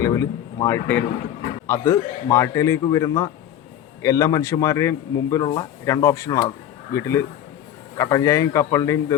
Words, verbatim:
Level മാൾട്ടയിലുണ്ട്. അത് മാൾട്ടയിലേക്ക് വരുന്ന എല്ലാ മനുഷ്യന്മാരുടെയും മുമ്പിലുള്ള രണ്ട് ഓപ്ഷനാണ്. അത് വീട്ടിൽ കട്ടൻ ചായയും കപ്പലിൻ്റെയും